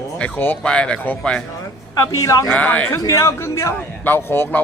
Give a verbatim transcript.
ไอ้โค้กไปแต่โค้กไปอ่ะพี่ลองดูก่อนครึ่งเดียวครึ่งเดียวเราโค้กเรา